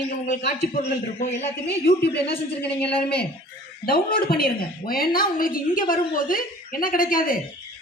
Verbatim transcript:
உங்களுக்கு காட்சி பொருள்கள் இருக்கும் எல்லாத்தையுமே யூடியூப்ல என்ன செஞ்சிருங்க நீங்க எல்லாருமே டவுன்லோட் பண்ணிருங்க. ஏன்னா உங்களுக்கு இங்க வரும்போது என்ன கிடைக்காது,